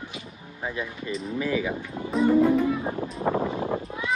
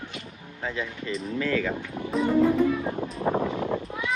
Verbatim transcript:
น่าจะเห็นเมฆอ่ะ